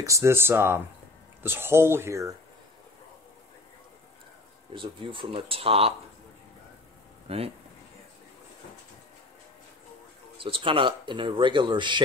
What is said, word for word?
fix this um, this hole here. There's a view from the top, right? So it's kind of an irregular shape.